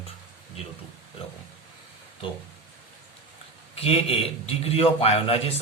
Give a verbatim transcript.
Zero two এরকম। তো কে এ degree of ionisation